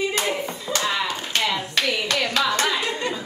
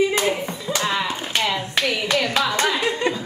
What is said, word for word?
I have seen in my life.